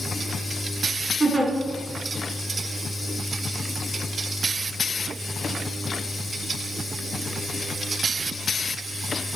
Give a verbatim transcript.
(no speech)